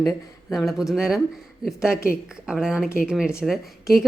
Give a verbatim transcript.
നമ്മളെ പുതുനേരം ഇഫ്താർ കേക്ക് അവിടെ നിന്നാണ് കേക്ക് മേടിച്ചത്. കേക്ക്